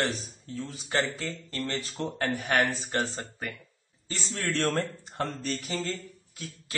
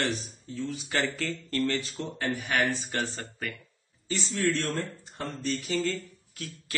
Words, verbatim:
Use करके image को enhance कर सकते हैं। इस वीडियो में हम देखेंगे कि